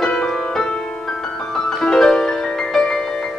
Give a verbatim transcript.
(no speech)